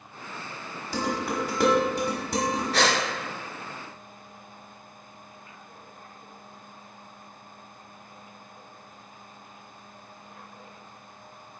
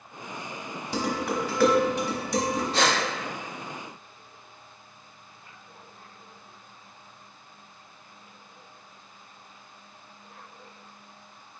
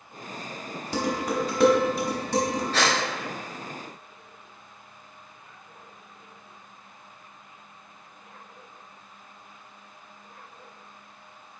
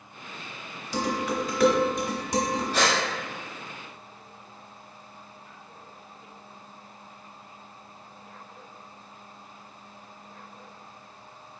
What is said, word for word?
(no speech)